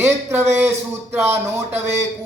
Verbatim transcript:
ನೇತ್ರವೇ ಸೂತ್ರ ನೋಟವೇ